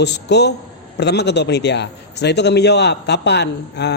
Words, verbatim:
Posko pertama ketua panitia. Setelah itu kami jawab kapan. Uh,